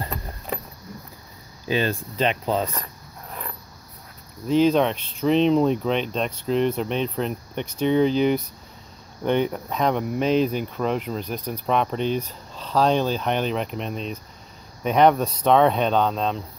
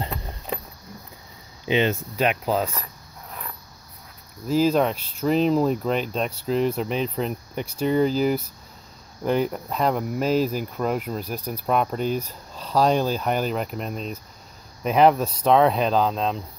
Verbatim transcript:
is Deck Plus. These are extremely great deck screws. They're made for exterior use. They have amazing corrosion resistance properties. Highly, highly recommend these. They have the star head on them,